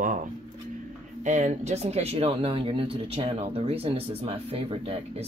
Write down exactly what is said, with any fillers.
wall. And just in case you don't know and you're new to the channel, the reason this is my favorite deck is